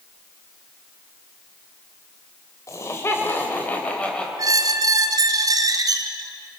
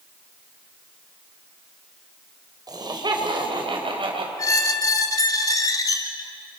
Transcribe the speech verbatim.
(no speech)